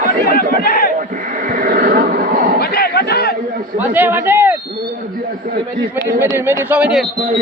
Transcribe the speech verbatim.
Wasit, wasit. Medis, medis, medis, medis, medis.